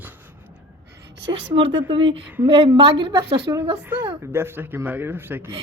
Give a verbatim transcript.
শেষ মুহূর্তে তুমি মাগির ব্যবসা শুরু করছো? ব্যবসা কি? মাগির ব্যবসা কি?